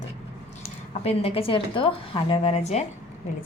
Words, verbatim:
അപ്പോൾ എന്തൊക്കെ ചേർത്തു? അലോവേറ ജെൽ, വെളിച്ചെണ്ണ.